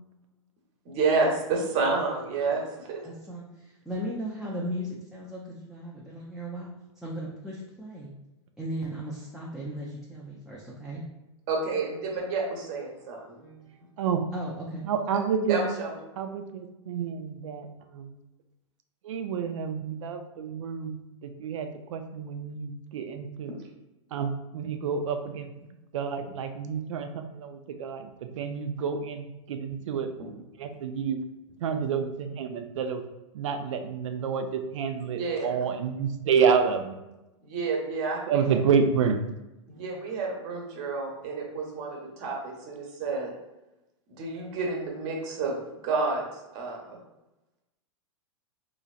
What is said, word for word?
Yes, the song. Yes. The song. Let me know how the music sounds though, because you know I haven't been on here a while. So I'm gonna push play, and then I'm gonna stop it and let you tell me first, okay? Okay, and Demonette was saying something. Oh, Oh, okay. I, I was just, I'm sure. I was just saying that um, he would have loved the room that you had the question when you get into um when you go up against God, like you turn something over to God, but then you go in get into it after you turned it over to Him instead of not letting the Lord just handle it Yeah. all and you stay out of it. Yeah, yeah. I That was a think, great room. yeah, we had a room, Gerald, and it was one of the topics, and it said, do you get in the mix of God's uh